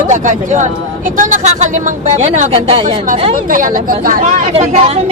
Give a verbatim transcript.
Agad yun. Ito nakakalimang pesos. Yan o, ganda yan. Kaya nagagalit.